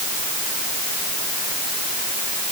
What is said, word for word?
(no speech)